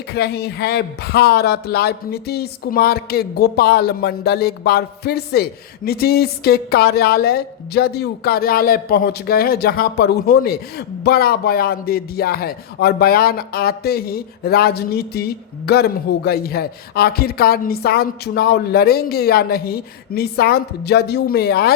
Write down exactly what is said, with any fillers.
देख रहे हैं भारत लाइव। नीतीश कुमार के गोपाल मंडल एक बार फिर से नीतीश के कार्यालय जदयू कार्यालय पहुंच गए हैं, जहां पर उन्होंने बड़ा बयान दे दिया है और बयान आते ही राजनीति गर्म हो गई है। आखिरकार निशांत चुनाव लड़ेंगे या नहीं, निशांत जदयू में आए